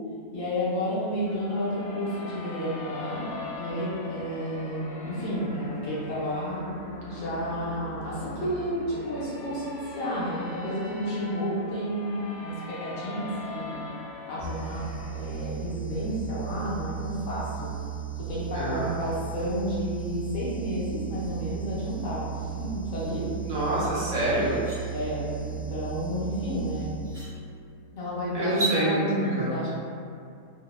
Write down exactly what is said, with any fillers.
E aí agora no meio do ano ela tem um curso de verão lá. E aí, é, enfim, né? Porque ele tá lá já assim que tipo esse curso iniciar, né? Depois aqui no Timbu tem umas pegadinhas que arrumar é, residência lá não é tão fácil. Tu tem que pagar uma Aham. caução de seis meses, mais ou menos, adiantado. Sabia? Nossa, sério? É, então, enfim, né? Ela vai É, eu não sei, é muito precisar. complicado.